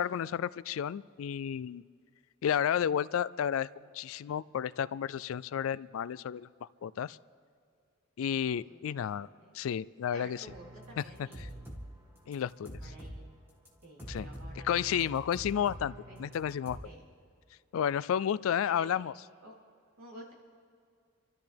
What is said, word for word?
con esa reflexión y, y la verdad de vuelta te agradezco muchísimo por esta conversación sobre animales, sobre las mascotas y, y nada, sí, la verdad que Harto sí. gusto también. Y, Y los y tuyos. ahí sí, Sí. estamos Que en, Coincidimos, coincidimos bastante. En esto coincidimos bastante. sí, Bueno, fue un gusto, ¿eh? sí. Hablamos. Oh, un gusto.